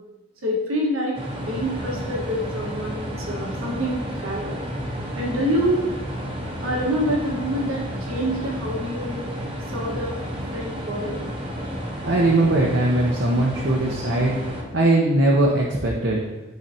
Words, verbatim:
So it feels like being frustrated with someone, it's uh, something random. And do you uh, remember the moment that changed how you saw the friend fall? I remember a time when someone showed a side I never expected.